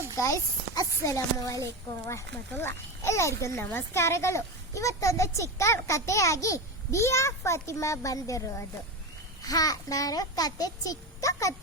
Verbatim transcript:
Guys ಅಸ್ಸಲಾಮು ಅಲೈಕುಂ ವರಹಮತುಲ್ಲಾಹ್. ಎಲ್ಲರಿಗೂ ನಮಸ್ಕಾರಗಳು. ಇವತ್ತೊಂದು ಚಿಕ್ಕ ಕಥೆಯಾಗಿ ದಿಯಾ ಫಾತಿಮಾ ಬಂದಿರೋದು. ಹಾ ನಾನು ಕತೆ ಚಿಕ್ಕ ಕತೆ